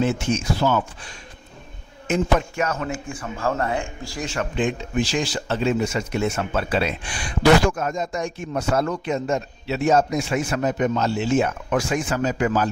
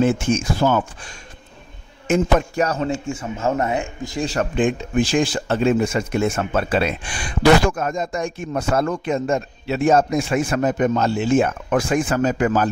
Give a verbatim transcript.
मेथी, सौंफ, इन पर क्या होने की संभावना है। विशेष अपडेट, विशेष अग्रिम रिसर्च के लिए संपर्क करें। दोस्तों, कहा जाता है कि मसालों के अंदर यदि आपने सही समय पे माल ले लिया और सही समय पे माल